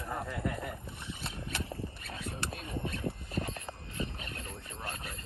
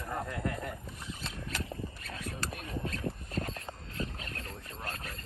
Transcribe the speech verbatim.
That's a big one.